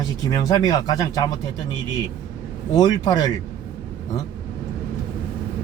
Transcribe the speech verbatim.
사실 김영삼이가 가장 잘못했던 일이 오일팔을 어?